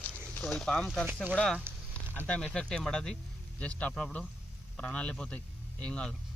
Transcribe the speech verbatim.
So ఈ పాము కరిస్తే కూడా అంత ఎఫెక్ట్ ఏం పడది, జస్ట్ అప్పుడప్పుడు ప్రాణాలు అయిపోతాయి, ఏం కాదు.